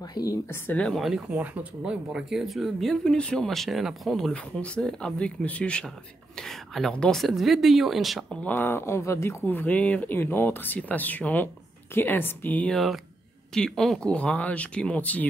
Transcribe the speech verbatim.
Assalamu alaikum wa rahmatullahi wa barakatuh. Bienvenue sur ma chaîne Apprendre le français avec Monsieur Sharafi. Alors dans cette vidéo, Inch'Allah, on va découvrir une autre citation qui inspire, qui encourage, qui motive.